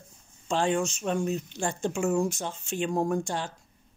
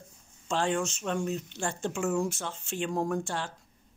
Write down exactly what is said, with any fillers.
by us when we let the balloons off for your mum and dad.